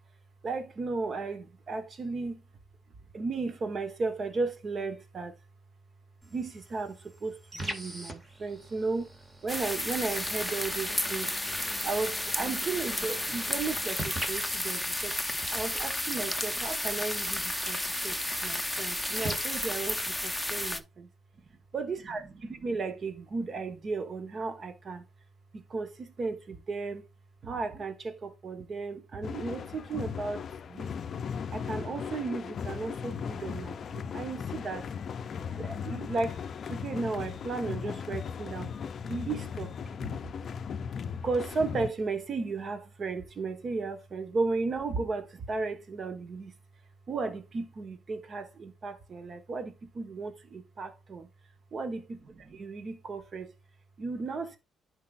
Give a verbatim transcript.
Like, no, I actually, me for myself, I just learned that this is how I'm supposed to be with my friends. You know, when I when I heard all these things, I was I'm feeling it's, it's almost like a coincidence because I was asking myself, how can I really be consistent with my friends? You know, I told you I want to be consistent with my friends. But this has given me like a good idea on how I can be consistent with them, how I can check up on them, and you know, thinking about this, I can also use it and also build on my own. And you see that, like today now, I plan on just writing down a list of people because sometimes you might say you have friends, you might say you have friends, but when you now go back to start writing down the list, who are the people you think has impact in your life? Who are the people you want to impact on? Who are the people that you really call friends? You now see